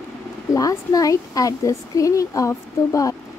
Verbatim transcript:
Last night at the screening of Toba